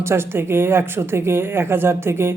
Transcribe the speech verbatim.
পঞ্চাশ থেকে একশো থেকে এক হাজার থেকে